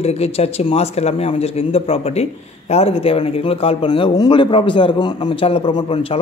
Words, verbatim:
இருக்குது, church, mask எல்லாமே அமைஞ்சிருக்கு. இந்த ப்ராப்பர்ட்டி யாருக்கு தேவை நினைக்கிறீங்களோ கால் பண்ணுங்கள். உங்களுடைய ப்ராப்பர்ட்டிஸாக இருக்கும் நம்ம சேனலில் ப்ரொமோட் பண்ணிச்சாலும்